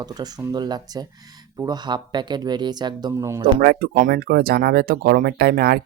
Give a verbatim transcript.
কতটা সুন্দর লাগছে, পুরো হাফ প্যাকেট বেরিয়েছে একদম নোংরা। তোমরা একটু কমেন্ট করে জানাবে তো গরমের টাইমে আর